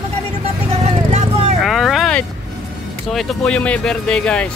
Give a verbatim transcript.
Alright. So ito po yung may birthday guys.